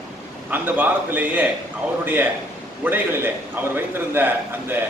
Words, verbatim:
அந்த வாரத்திலேயே அவருடைய உடைகளிலே அவர் வைத்திருந்த அந்த